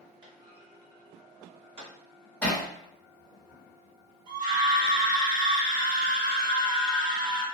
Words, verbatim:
(no speech)